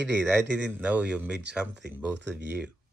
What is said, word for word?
I didn't know you made something, both of you.